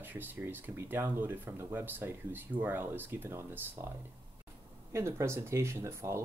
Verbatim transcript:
lecture series can be downloaded from the website whose U R L is given on this slide. In the presentation that follows,